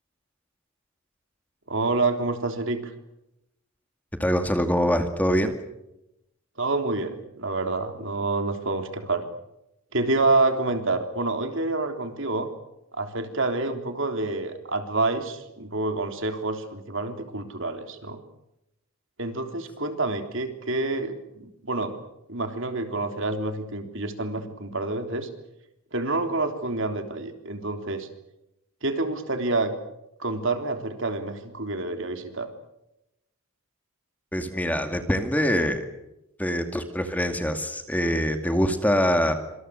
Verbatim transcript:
Hola, ¿cómo estás, Eric? ¿Qué tal, Gonzalo? ¿Cómo vas? ¿Todo bien? Todo muy bien, la verdad, no nos podemos quejar. ¿Qué te iba a comentar? Bueno, hoy quería hablar contigo acerca de un poco de advice, un poco de consejos, principalmente culturales, ¿no? Entonces, cuéntame, ¿qué, qué... Bueno, imagino que conocerás México, y yo he estado en México un par de veces, pero no lo conozco en gran detalle. Entonces, ¿qué te gustaría contarme acerca de México que debería visitar? Pues mira, depende de tus preferencias. Eh, ¿te gusta